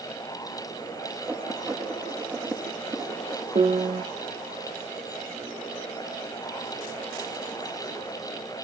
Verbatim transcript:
(no speech)